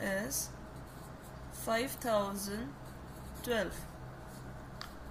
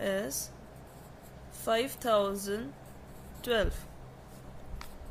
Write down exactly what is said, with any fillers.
is five thousand twelve.